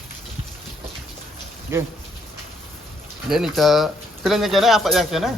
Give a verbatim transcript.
Game. Then ito, kailan niya dyan? Apat yan dyan eh?